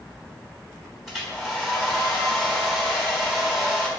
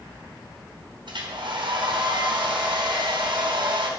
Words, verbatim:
(no speech)